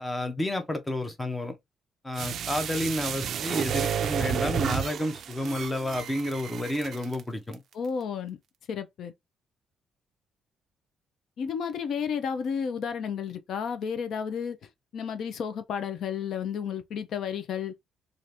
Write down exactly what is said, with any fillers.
ஆ தீனா படத்துல ஒரு சாங் வரும். ஆ "காதலின் அவஸ்தை எதற்கும் வேண்டாம், நரகம் சுகம் அல்லவா" அப்படிங்கிற ஒரு வரி எனக்கு ரொம்ப புடிக்கும். ஓ! சிறப்பு. இது மாதிரி வேற ஏதாவது உதாரணங்கள் இருக்கா? வேற ஏதாவது இந்த மாதிரி சோக பாடல்கள்ல வந்து உங்களுக்கு பிடித்த வரிகள்?